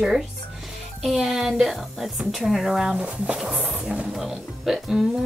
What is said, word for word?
yours. And let's turn it around to make it sound a little bit more.